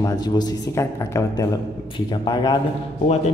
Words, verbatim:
de vocês sem que aquela tela fique apagada ou até